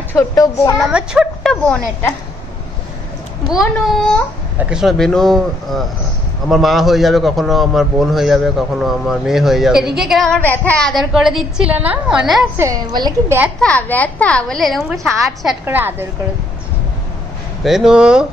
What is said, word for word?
ছোট বোন, আমার ছোট্ট বোন, এটা বনু। একটা সময় বেনু আমার মা হয়ে যাবে, কখনো আমার বোন হয়ে যাবে, কখনো আমার মেয়ে হয়ে যাবে। এদিকে কেন আমার ব্যথা আদর করে দিচ্ছিল না, মনে আছে? বলে কি ব্যথা ব্যথা বলে এরকম করে ছাট ছাট করে আদর করে দিচ্ছিল বেনু।